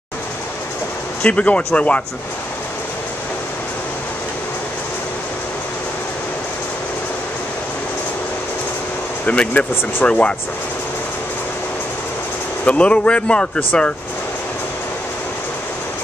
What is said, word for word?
Keep it going, Troy Watson. The magnificent Troy Watson. The little red marker, sir.